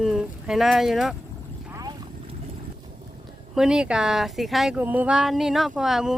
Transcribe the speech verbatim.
ให้หน้าอยู่เนาะมื้อนี้ก็สิคล้ายกับมื้อวานนี่เนาะเพราะว่า